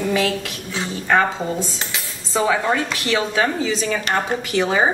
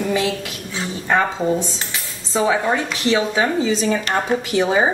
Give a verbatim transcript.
make the apples. So I've already peeled them using an apple peeler.